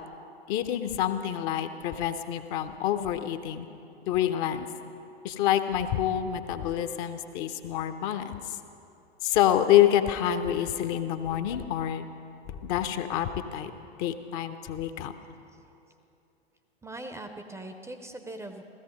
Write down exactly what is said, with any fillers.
Eating something light prevents me from overeating during lunch. It's like my whole metabolism stays more balanced. So, do you get hungry easily in the morning or does your appetite take time to wake up? My appetite takes a bit of